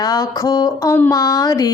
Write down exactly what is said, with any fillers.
રાખો અમારી